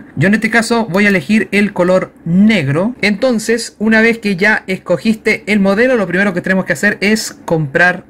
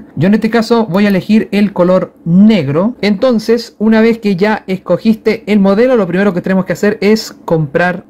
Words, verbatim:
Yo en este caso voy a elegir el color negro. Entonces, una vez que ya escogiste el modelo, lo primero que tenemos que hacer es comprar